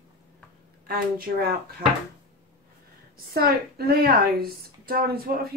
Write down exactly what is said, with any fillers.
and your outcome. So, Leos, darlings, what have you